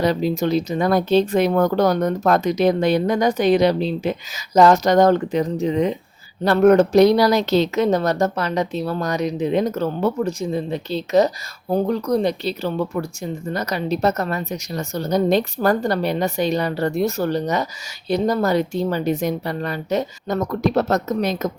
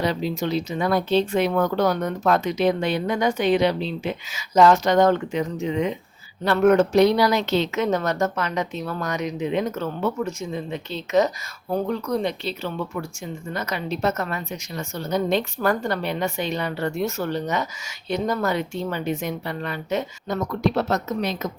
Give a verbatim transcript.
அப்படின்னு சொல்லிட்டு இருந்தேன். நான் கேக் செய்யும்போது கூட வந்து வந்து பார்த்துக்கிட்டே இருந்தேன், என்ன தான் செய்கிறேன் அப்படின்ட்டு. லாஸ்ட்டாக தான் அவளுக்கு தெரிஞ்சுது. நம்மளோட ப்ளெயினான கேக்கு இந்த மாதிரி தான் பாண்டா தீமாக மாறி இருந்தது. எனக்கு ரொம்ப பிடிச்சிருந்தது இந்த கேக்கு. உங்களுக்கும் இந்த கேக் ரொம்ப பிடிச்சிருந்ததுன்னா கண்டிப்பாக கமெண்ட் செக்ஷனில் சொல்லுங்கள். நெக்ஸ்ட் மந்த் நம்ம என்ன செய்யலான்றதையும் சொல்லுங்கள், என்ன மாதிரி தீம் அண்ட் டிசைன் பண்ணலான்ட்டு. நம்ம குட்டி பாப்பாவுக்கு மேக்கப்